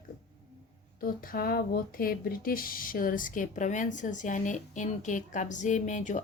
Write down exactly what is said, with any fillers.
तो था वो थे ब्रिटिशर्स के प्रोविंसेस यानी इनके कब्ज़े में जो